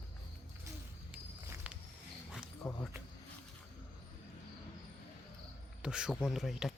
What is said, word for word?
god, তো শুভ বন্ধুরা, এটা